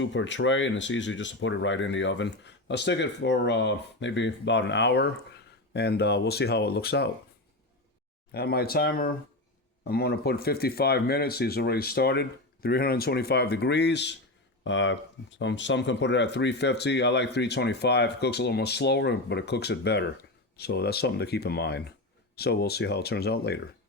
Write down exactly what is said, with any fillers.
per tray, and it's easy just to put it right in the oven. I'll stick it for uh, maybe about an hour, and uh, we'll see how it looks out. At my timer, I'm going to put fifty-five minutes. He's already started, three hundred twenty-five degrees. Uh, some, some can put it at three fifty. I like three twenty-five. It cooks a little more slower, but it cooks it better. So that's something to keep in mind. So we'll see how it turns out later.